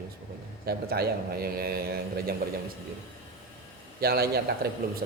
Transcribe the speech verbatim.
Saya percaya sama yang, yang, yang gereja-gereja sendiri. Yang lainnya takrib belum